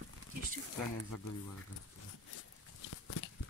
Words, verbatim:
Jeszcze? Ta nie zagoniła.